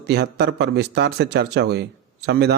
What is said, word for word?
तिहत्तर पर विस्तार से चर्चा हुई। संविधान